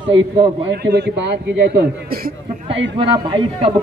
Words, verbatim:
तेईस को point table की बात की जाए तो सत्ताईस बना बाईस का